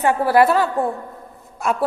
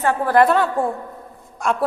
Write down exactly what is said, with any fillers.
आपको बताया था ना, आपको आपको